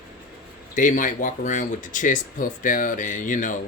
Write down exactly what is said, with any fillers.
they might walk around with the chest puffed out and, you know,